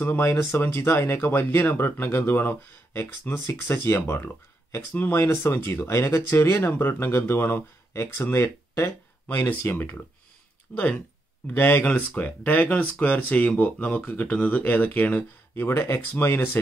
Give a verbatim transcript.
എന്ന് minus seven ചെയ്താൽ അതിനൊക്കെ വലിയ നമ്പർ കിട്ടണമെങ്കിൽ എന്ത് വേണം? എക്സ് എന്ന് സിക്സ് ചെയ്യാൻ പാടുള്ളൂ. എക്സ് എന്ന് മൈനസ് സെവൻ ചെയ്തു, അതിനൊക്കെ ചെറിയ നമ്പർ കിട്ടണമെങ്കിൽ എന്ത് വേണം? എക്സ് എന്ന് എട്ട് മൈനസ് ചെയ്യാൻ പറ്റുള്ളൂ. Then diagonal square. Diagonal square ചെയ്യുമ്പോൾ നമുക്ക് കിട്ടുന്നത് ഏതൊക്കെയാണ്? ഇവിടെ എക്സ് മൈനസ്